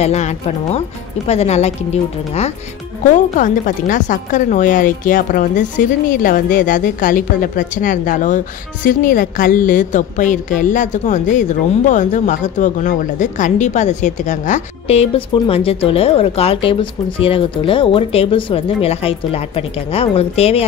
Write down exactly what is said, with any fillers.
எல்லாம் ஆட் பண்ணுவோம். இப்போ அதை நல்லா கிண்டி விட்டுருங்க. கோவக்காய் வந்து பார்த்திங்கன்னா சர்க்கரை நோயாளிக்கு, அப்புறம் வந்து சிறுநீரில் வந்து ஏதாவது கழிப்பதில் பிரச்சனை இருந்தாலோ, சிறுநீரில் கல் தொப்பை இருக்க எல்லாத்துக்கும் வந்து இது ரொம்ப வந்து மகத்துவ குணம் உள்ளது. கண்டிப்பாக அதை சேர்த்துக்கோங்க. டேபிள் ஸ்பூன் மஞ்சத்தூள், ஒரு கால் டேபிள் ஸ்பூன் சீரகத்தூள், ஒரு டேபிள் ஸ்பூன் வந்து மிளகாய் தூள் ஆட் பண்ணிக்கோங்க. உங்களுக்கு தேவையான